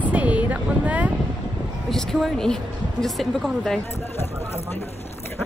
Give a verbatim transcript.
See that one there? Which is Kuoni. I'm just sitting for holiday.